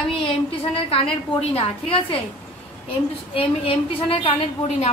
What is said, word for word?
আমি এমটিশনের কানের পড়ি না, ঠিক আছে? এমটিশনের কানের পড়ি না।